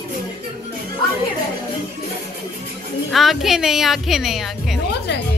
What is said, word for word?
आंखें नहीं आंखें नहीं आंखें नहीं